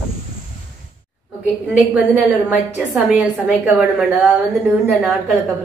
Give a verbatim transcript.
okay, இன்னைக்கு வந்து நல்ல ஒரு மச்ச சமையல் சமைக்க வேணுமெண்டா, அதாவது வந்து நீண்ட நாட்களுக்கு